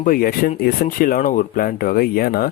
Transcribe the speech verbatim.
ரொம்ப எசன் எசென்ஷியலான ஒரு பிளான்ட் வகை. ஏன்னா